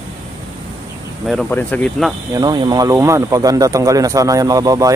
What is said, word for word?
Mayroon pa rin sa gitna. Yan o, yung mga luma. Napaganda tanggalin na sana yan mga babayan.